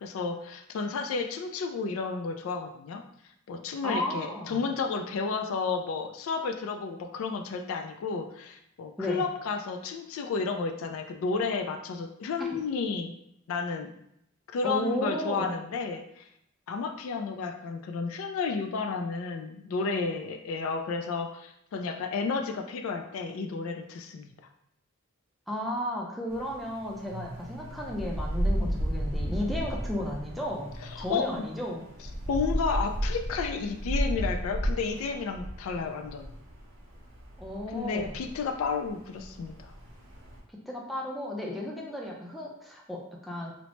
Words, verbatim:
그래서 전 사실 춤추고 이런 걸 좋아하거든요. 뭐 춤을 이렇게 아, 전문적으로 배워서 뭐 수업을 들어보고 뭐 그런 건 절대 아니고 뭐 클럽 네. 가서 춤추고 이런 거 있잖아요. 그 노래에 맞춰서 흥이 나는 그런 걸 오, 좋아하는데 아마피아노가 약간 그런 흥을 유발하는 노래예요. 그래서 저는 약간 에너지가 필요할 때 이 노래를 듣습니다. 아, 그러면 제가 약간 생각하는 게 맞는 건지 모르겠는데, 이디엠 같은 건 아니죠? 전혀 어, 아니죠? 뭔가 아프리카의 이디엠이랄까요? 근데 이디엠이랑 달라요, 완전. 근데 어, 비트가 빠르고 그렇습니다. 비트가 빠르고, 근데 이게 흑인들이 약간 흑, 어, 약간